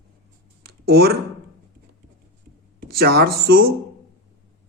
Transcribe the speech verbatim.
और चार सौ